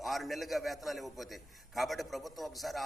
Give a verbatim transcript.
ఆరు నెలలుగా వేతనాలు ఇవ్వకపోతే. కాబట్టి ప్రభుత్వం ఒకసారి